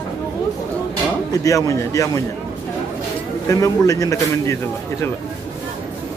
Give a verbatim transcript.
Ah, dia punya, dia punya. Pembe mbulle nyanda kamen di ita la, ita la.